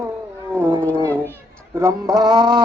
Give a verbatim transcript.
Rambha